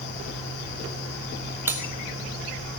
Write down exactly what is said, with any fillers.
(no speech)